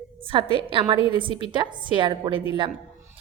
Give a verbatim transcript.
সাথে আমার এই রেসিপিটা শেয়ার করে দিলাম।